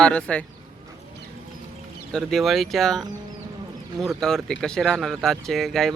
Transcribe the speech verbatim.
आरस आहे. तर दिवाळीच्या मुहूर्तावरती कसे राहणार आहेत आजचे गाय